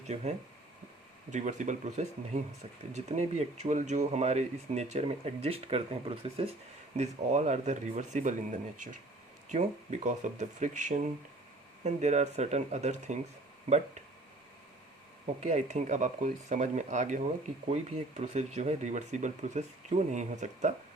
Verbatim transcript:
जो है reversible process नहीं हो सकते। जितने भी एक्चुअल जो हमारे इस नेचर में एग्जिस्ट करते हैं processes, this all are the reversible in the nature. क्यों? Because of the friction and there are certain other things. But okay, I think अब आपको समझ में आ गया होगा कि कोई भी एक प्रोसेस जो है रिवर्सिबल प्रोसेस क्यों नहीं हो सकता।